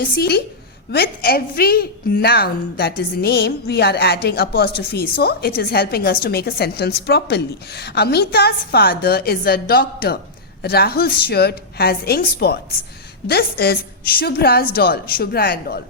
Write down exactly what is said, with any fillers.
You see, with every noun that is a name, we are adding apostrophe. So it is helping us to make a sentence properly. Amita's father is a doctor. Rahul's shirt has ink spots. This is Shubhra's doll. Shubhra and doll.